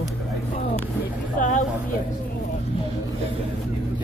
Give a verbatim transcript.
Oh, ça aussi.